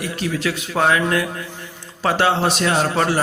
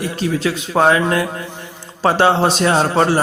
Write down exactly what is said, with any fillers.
ਇੱਕੀ ਵਿੱਚ ਐਕਸਪਾਇਰਡ ਨੇ। ਪਤਾ ਹੁਸ਼ਿਆਰਪੁਰ